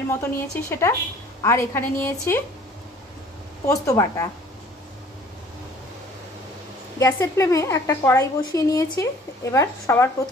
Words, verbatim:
মতো নিয়েছি সেটা, আর এখানে নিয়েছি পোস্ত বাটা। গ্যাসের ফ্লেমে একটা কড়াই বসিয়ে নিয়েছি। এবার সবার প্রথমে